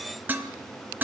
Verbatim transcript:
(no speech)